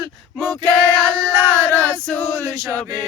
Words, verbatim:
মুখে আল্লাহ রাসূল সবে